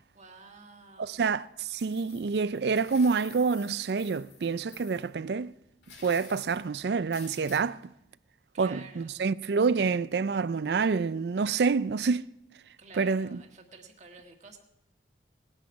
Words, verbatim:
O Wow. sea, sí, y es- era como algo, no sé, yo pienso que de repente puede pasar, no sé, la ansiedad, o no Claro, sé, influye en el tema hormonal, no sé, no sé, pero claro, el factor psicológico.